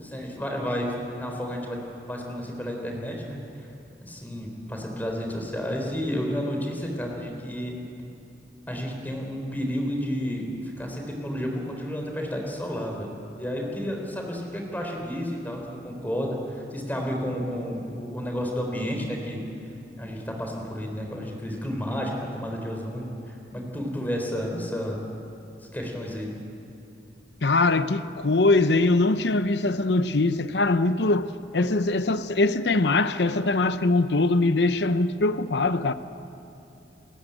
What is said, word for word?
A gente vai, vai na forma, a gente vai passando assim pela internet, né? Assim, passa pelas redes sociais, e eu vi a notícia, cara, de que a gente tem um perigo de ficar sem tecnologia por conta de uma tempestade solar, velho. E aí eu queria saber assim, o que é que tu acha disso e tal, tu concorda? Isso tem a ver com, com o negócio do ambiente, né? Que a gente está passando por aí, negócio de crise climática, tomada de ozônio. Como é que tu, tu vê essa, essa, essas questões aí? Cara, que coisa, hein? Eu não tinha visto essa notícia. Cara, muito. Essas, essas, essa temática, essa temática num todo me deixa muito preocupado, cara.